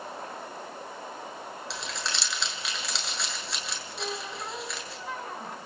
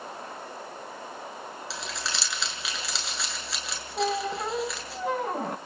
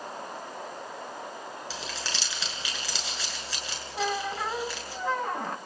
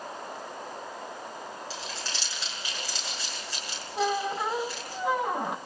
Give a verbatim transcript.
(no speech)